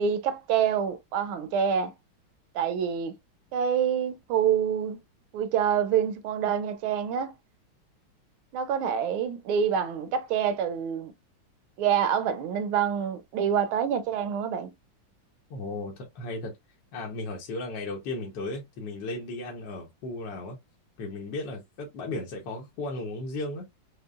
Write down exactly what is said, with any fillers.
đi cáp treo qua Hòn Tre, tại vì cái khu vui chơi VinWonder Nha Trang á, nó có thể đi bằng cáp tre từ ga ở Vịnh Ninh Vân đi qua tới Nha Trang luôn á bạn. Ồ, thật, hay thật. À, mình hỏi xíu là ngày đầu tiên mình tới ấy, thì mình lên đi ăn ở khu nào á? Vì mình biết là các bãi biển sẽ có khu ăn uống riêng á.